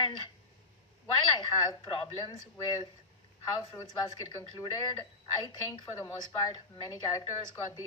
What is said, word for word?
And while I have problems with how Fruits Basket concluded, I think for the most part, many characters got the